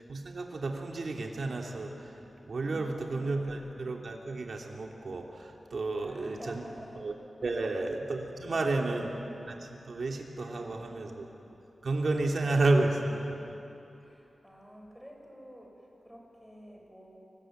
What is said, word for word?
생각보다 품질이 괜찮아서 월요일부터 금요일까지 거기 가서 먹고 또 전, 어, 네, 또 주말에는 같이 또 외식도 하고 하면서 건건히 생활하고 있습니다. 아, 그래도 그렇게 뭐